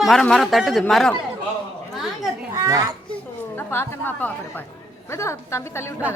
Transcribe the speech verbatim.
மரம் மரம் தட்டுது மரம். பார்க்கணுமா அப்பா? தம்பி தள்ளி விட்டு